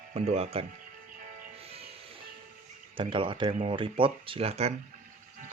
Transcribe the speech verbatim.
mendoakan. Dan kalau ada yang mau report silahkan,